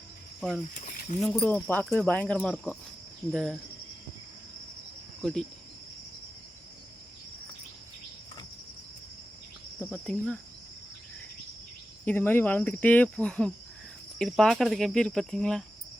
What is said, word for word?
இன்னும் கூட பார்க்கவே பயங்கரமாக இருக்கும் இந்த கொடி. இதை பார்த்திங்களா, இது மாதிரி வளர்ந்துக்கிட்டே போகும். இது பார்க்குறதுக்கு எப்படி இருக்குது பார்த்திங்களா?